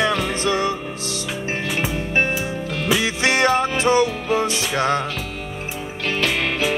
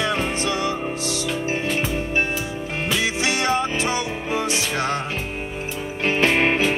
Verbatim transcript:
Kansas, beneath the October sky.